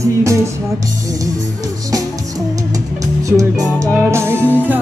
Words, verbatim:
ที่ไม่ชัดเจนช่วยบอกอะไรที่เธอ